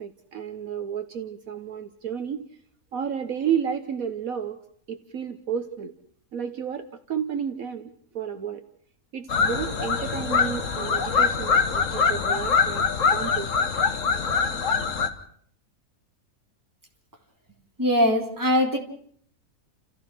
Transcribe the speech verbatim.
and uh, watching someone's journey or a daily life in the logs, it feels personal, like you are accompanying them for a while. It's both entertaining and educational, which is a rare for example. Yes, I think